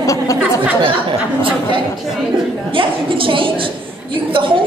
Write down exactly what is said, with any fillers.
Okay. Yeah, you can change. You, the whole